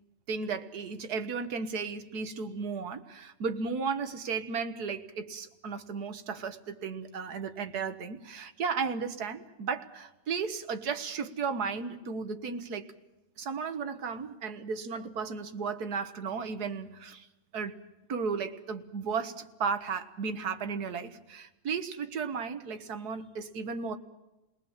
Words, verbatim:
thing that each everyone can say is please to move on. But move on is a statement, like it's one of the most toughest thing uh, in the entire thing. Yeah, I understand, but please uh, just shift your mind to the things like someone is going to come and this is not the person who's worth enough to know even uh, to like the worst part ha- been happened in your life. Please switch your mind, like someone is even more